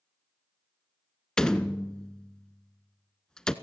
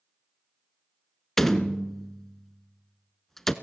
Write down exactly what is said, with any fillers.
(no speech)